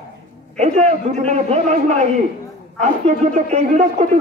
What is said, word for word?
এই যে দুদিনের বনমাসী আজকে কিন্তু কেউ বিরোধ করতে